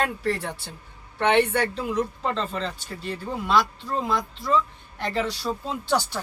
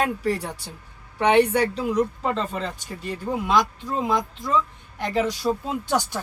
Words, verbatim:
পেয়ে যাচ্ছেন। প্রাইস একদম লুটপাট অফারে আজকে দিয়ে দিব মাত্র মাত্র এগারোশো পঞ্চাশ টাকা।